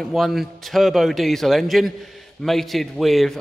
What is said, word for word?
one turbo diesel engine mated with